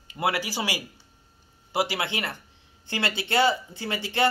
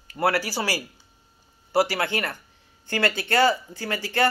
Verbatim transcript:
monetizo mil. Pero te imaginas, si me etiquetas, si me etiquetas